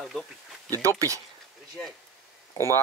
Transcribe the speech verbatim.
Doppie. Je doppie. Wat is jij? Onder